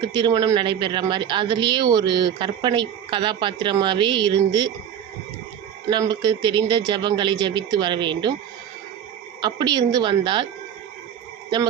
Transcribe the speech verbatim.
திருமணம் நடைபெறுற மாதிரி அதுலேயே ஒரு கற்பனை கதாபாத்திரமாகவே இருந்து நமக்கு தெரிந்த ஜபங்களை ஜபித்து வர வேண்டும். அப்படி இருந்து வந்தால் நம்ம